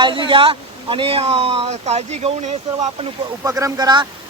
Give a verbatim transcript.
काळजी घ्या आणि काळजी घेऊन हे सर्व आपण उप उपक्रम करा.